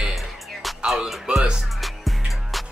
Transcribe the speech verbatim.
and I was in the bus